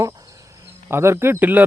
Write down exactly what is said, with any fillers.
அதற்கு டில்லர்